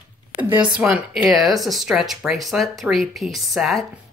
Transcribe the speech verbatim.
This one is a stretch bracelet three-piece set.